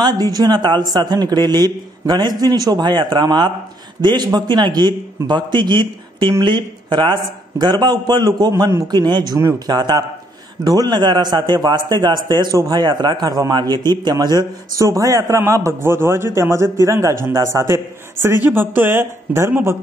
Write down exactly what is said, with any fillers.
ડીજેના તાલ સાથે નીકળેલી ગણેશજીની શોભાયાત્રામાં દેશભક્તિના ગીત, ભક્તિ ગીત, ટીમલી, રાસ, ગરબા ઉપર લોકો મન મૂકીને ઝૂમી ઉઠ્યા હતા। ઢોલ નગારા સાથે વાસ્તે ગાસ્તે શોભાયાત્રા કાઢવામાં આવી હતી। તેમજ શોભાયાત્રામાં ભગવો ધ્વજ તેમજ તિરંગા ઝંડા સાથે શ્રીજી ભક્તોએ ધર્મ ભક્તિ